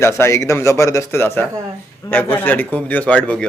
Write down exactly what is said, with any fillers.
असा एकदम जबरदस्त असा. या गोष्टीसाठी खूप दिवस वाट बघूया.